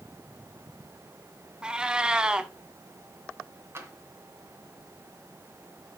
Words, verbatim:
(no speech)